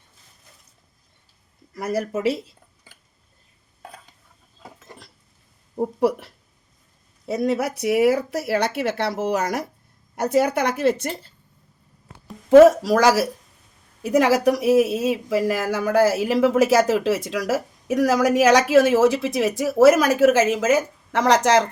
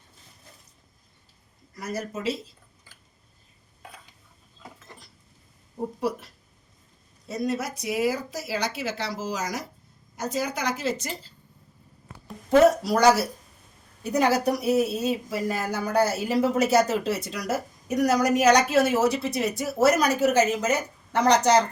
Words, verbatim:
மஞ்சள் பொடி, ഉപ്പ് എന്നിവ ചേർത്ത് ഇളക്കി വെക്കാൻ പോവുകയാണ്. അത് ചേർത്ത് ഇളക്കി വെച്ച് ഉപ്പ്, മുളക് ഇതിനകത്തും ഈ ഈ പിന്നെ നമ്മുടെ ഇലിമ്പൻ പുളിക്കകത്ത് ഇട്ട് വെച്ചിട്ടുണ്ട്. ഇത് നമ്മൾ ഇനി ഇളക്കി ഒന്ന് യോജിപ്പിച്ച് വെച്ച് ഒരു മണിക്കൂർ കഴിയുമ്പോഴേ നമ്മൾ അച്ചാർ